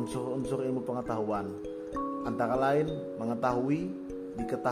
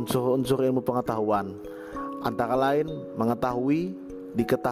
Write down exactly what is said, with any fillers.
unsur-unsur ilmu pengetahuan, antara lain mengetahui, diketahui